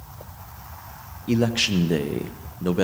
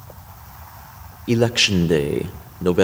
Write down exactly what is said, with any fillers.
Election Day, November